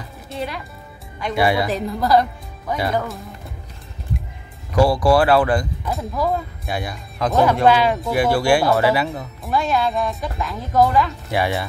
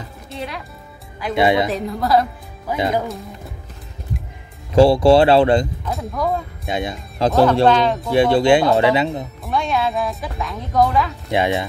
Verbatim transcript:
Kia đó. Tại quên có tìm mà mới vô. Cô cô ở đâu được? Ở thành phố á. Dạ dạ. Thôi cô vô, cô, vô, cô, vô ghế cô, ngồi cô, để nắng thôi. Con nói uh, kết bạn với cô đó. Dạ dạ.